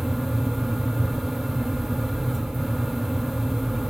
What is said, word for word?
(no speech)